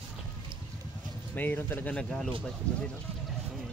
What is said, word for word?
Mayroon talaga naghalo kasi kasi no.